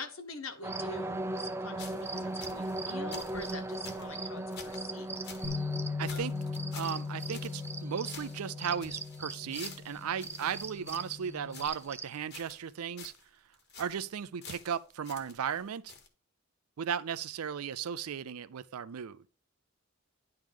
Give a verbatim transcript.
That's something that we do subconsciously because that's how we feel, or is that just more like how it's perceived? I think um, I think it's mostly just how he's perceived, and I, I believe honestly that a lot of like the hand gesture things are just things we pick up from our environment without necessarily associating it with our mood.